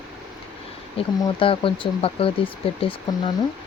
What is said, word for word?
ఇక మూత కొంచెం పక్కకు తీసి పెట్టేసుకున్నాను.